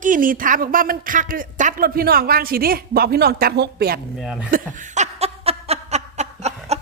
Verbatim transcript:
กี่นี่ถามบอกว่ามันคักจัดรถพี่น้องวางสิดิบอกพี่น้องจัดหกแปดแม่น